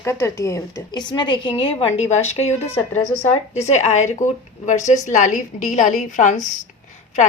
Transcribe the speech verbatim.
का तृतीय युद्ध। इसमें देखेंगे वांडीवाश का युद्ध सत्रह सौ साठ, जिसे आयरकूट वर्सेस लाली डी लाली फ्रांस